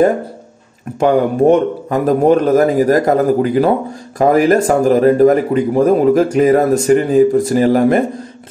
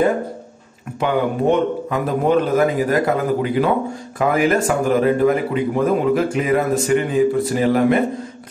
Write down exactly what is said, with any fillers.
மோர் அந்த மோரில் தான் நீங்கள் இதை கலந்து குடிக்கணும். காலையில் சாயந்தரம் ரெண்டு வேளைக்கு குடிக்கும் போது உங்களுக்கு கிளியராக அந்த சிறுநீர் பிரச்சனை எல்லாமே